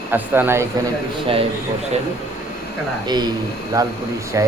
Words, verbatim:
আস্তানা এখানে পীর সাহেব বসেন, এই লালপুরীর সাহেব।